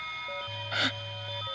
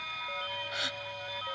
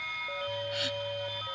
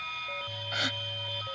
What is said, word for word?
(no speech)